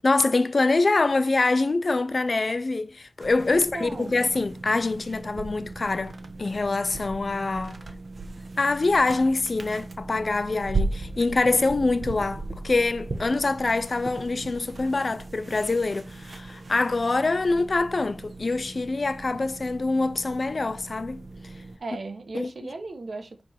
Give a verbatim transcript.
Nossa, tem que planejar uma viagem então pra neve. Eu, eu escolhi porque Então, assim, a Argentina tava muito cara em relação a a viagem em si, né? A pagar a viagem. E encareceu muito lá, porque anos atrás estava um destino super barato para o brasileiro. Agora não tá tanto. E o Chile acaba sendo uma opção melhor, sabe? é, e o Chile é lindo, eu acho.